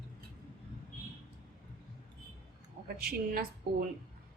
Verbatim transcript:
ఒక చిన్న స్పూన్